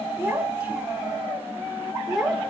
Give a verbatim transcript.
Yeah. Yeah.